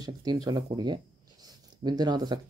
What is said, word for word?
சக்தின்னு சொல்லக்கூடிய விந்துநாத சக்தி